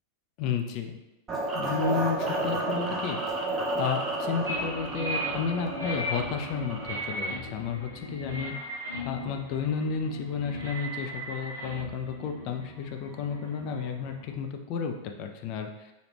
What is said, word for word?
উম জি। আমার সাথে এখন হলো কি আ চিন্তা বলতে আমি না ভাই হতাশার মধ্যে চলে যাচ্ছি। আমার হচ্ছে কি যে আমি আ আমার দৈনন্দিন জীবনে আসলে আমি যে সকল কর্মকাণ্ড করতাম, সেই সকল কর্মকাণ্ড না আমি এখন আর ঠিকমতো করে উঠতে পারছি না। আর